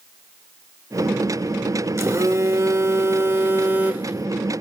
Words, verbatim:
(no speech)